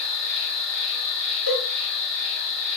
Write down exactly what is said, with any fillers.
(no speech)